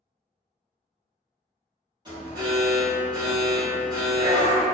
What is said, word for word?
(no speech)